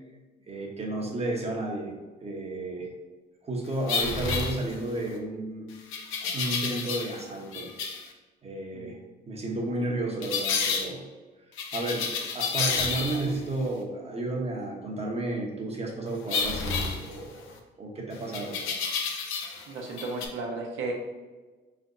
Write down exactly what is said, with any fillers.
eh, que no se le deseo a nadie. Eh, justo ahorita vengo saliendo de un, un intento de asalto. Eh, me siento muy nervioso, la verdad, pero a ver, a- para calmarme necesito, ayúdame a contarme tú si has pasado por algo así o, o qué te ha pasado. Lo siento mucho, la verdad es que